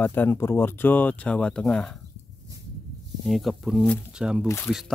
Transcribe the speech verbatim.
Kabupaten Purworejo, Jawa Tengah. Ini kebun jambu kristal.